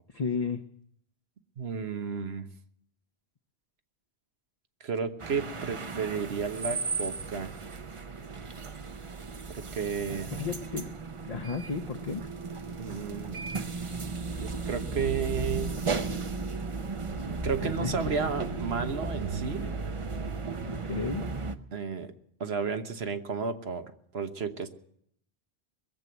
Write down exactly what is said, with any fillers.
Sí, Mm, creo que preferiría la coca, porque fíjate que, ajá, sí, ¿por qué? mm, pues creo que creo que no sabría malo en sí. Ok, Eh, o sea, obviamente sería incómodo por, por el hecho de que